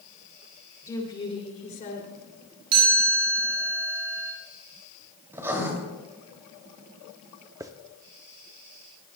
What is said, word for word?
"Dear Beauty," he said,